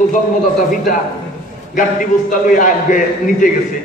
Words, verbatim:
জন্মদাতা পিতা গাড়ি বস্তা লইয়া আগে নিতে গেছে।